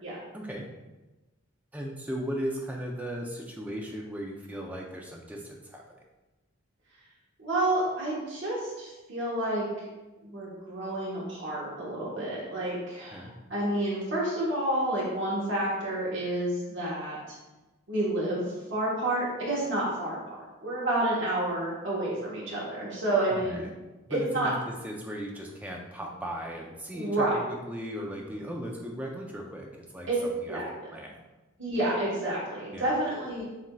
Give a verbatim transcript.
Okay. And so what is kind of the situation where you feel like there's some distance happening? Well, I just feel like we're growing apart a little bit. Like, Okay. I mean, first of all, like one factor is that we live far apart. I guess not far apart. We're about an hour away from each other. So, I mean, Okay. But it's it's not enough distance where you just can't pop by and see each other right. quickly or like be, oh, let's go grab lunch real quick. It's like something you have to Exactly. plan. Yeah, exactly. Yeah. Definitely